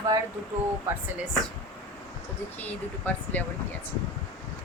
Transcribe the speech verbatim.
আবার দুটো পার্সেল এসছে, তো দেখি দুটো পার্সেলে আবার কি আছে।